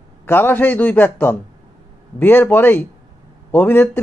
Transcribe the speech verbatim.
কারা সেই দুই প্রাক্তন? বিয়ের পরেই অভিনেত্রী